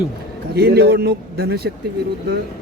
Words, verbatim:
ही निवडणूक धनशक्ती विरुद्ध